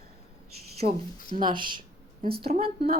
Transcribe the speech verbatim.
щоб наш інструмент